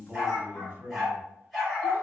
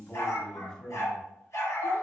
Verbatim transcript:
boldly and firmly.